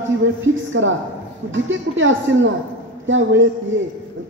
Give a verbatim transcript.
ती वेळ फिक्स करा. तू जिथे कुठे असशील ना त्या वेळेत ये.